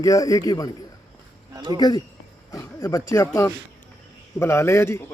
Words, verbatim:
ਗਿਆ, ਇਹ ਕੀ ਬਣ ਗਿਆ। ਠੀਕ ਹੈ ਜੀ, ਇਹ ਬੱਚੇ ਆਪਾਂ बुला ले जी।